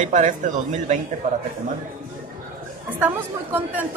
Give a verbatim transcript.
para este dos mil veinte para Tecomán? Estamos muy contentos